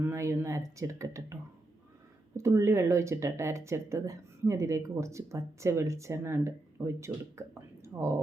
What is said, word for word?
നന്നായി ഒന്ന് അരച്ചെടുക്കട്ടെ കേട്ടോ. തുള്ളി വെള്ളം ഒഴിച്ചിട്ടാട്ടോ അരച്ചെടുത്തത്. ഇനി അതിലേക്ക് കുറച്ച് പച്ച വെളിച്ചെണ്ണ ഉണ്ട് ഒഴിച്ചു കൊടുക്കുക. ഓ